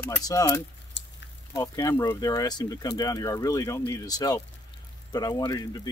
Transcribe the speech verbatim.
My son, off camera over there, I asked him to come down here. I really don't need his help, but I wanted him to be